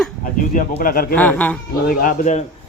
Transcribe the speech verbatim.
આ જીવદિયા બોકડા ઘર કે આ બધા